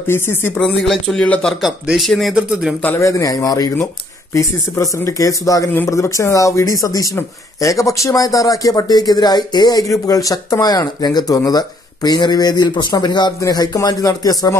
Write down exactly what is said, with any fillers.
P C C പ്രതിനിധികളെ ചൊല്ലിയുള്ള തർക്കം ദേശീയ നേതൃത്വത്തിനും തലവേദനയായി മാറിയിരുന്നു. P C C president K സുധാകരനും പ്രതിപക്ഷ നേതാവ് വി ഡി സതീശനും ഏകപക്ഷീയമായി തയ്യാറാക്കിയ പട്ടികയ്ക്കെതിരായി എ ഐ ഗ്രൂപ്പുകൾ ശക്തമായാണ് രംഗത്ത് വന്നത്. പ്ലീനറി വേദിയിൽ പ്രശ്നപരിഹാരത്തിന് ഹൈക്കമാൻഡ് നടത്തിയ ശ്രമം